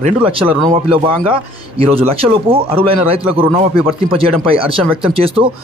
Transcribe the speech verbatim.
రెండు లక్షల రుణమాఫీలో భాగంగా ఈరోజు లక్షలోపు అర్హులైన రైతులకు రుణమాఫీ వర్తింపజేయడంపై హర్షం వ్యక్తం చేస్తూ